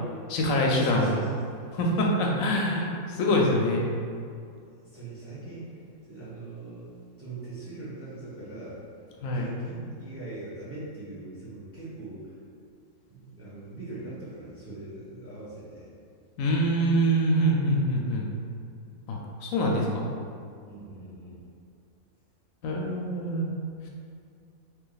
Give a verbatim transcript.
支払い手段を。すごいですよね。それ最近、あの、その手数料の高さから、はい。現金以外がダメっていうお店も結構あの見るようになったからね、それ合わせて。うーん、ふんふんふんふん。あ、そうなんですか。うんうんうん。へえ。